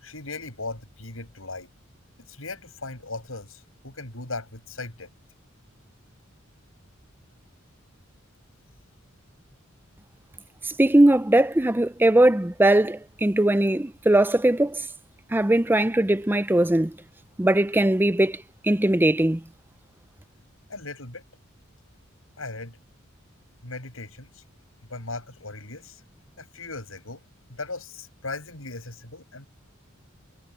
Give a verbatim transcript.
She really brought the period to life. It's rare to find authors who can do that with such depth. Speaking of depth, have you ever delved into any philosophy books? I have been trying to dip my toes in, but it can be a bit intimidating. A little bit. I read Meditations by Marcus Aurelius a few years ago that was surprisingly accessible and